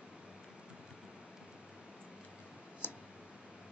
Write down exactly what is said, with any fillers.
(no speech)